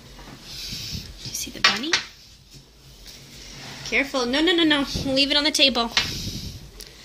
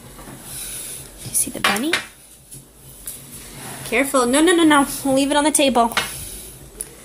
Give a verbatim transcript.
You see the bunny? Careful. No, no, no, no. We'll leave it on the table.